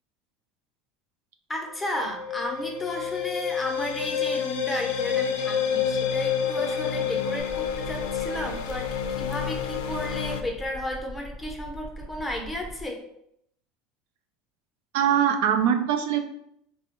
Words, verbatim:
আচ্ছা, আমি তো আসলে আমার এই যে রুমটা আর কি যেখানে আমি থাকি সেটা একটু আসলে ডেকোরেট করতে চাচ্ছিলাম, তো আর কি কিভাবে কি করলে বেটার হয়, তোমার কি এ সম্পর্কে কোনো আইডিয়া আছে? আহ আমার তো আসলে